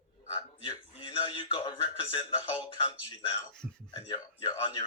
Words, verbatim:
Uh, you, you know you've got to represent the whole country now, and you're you're on your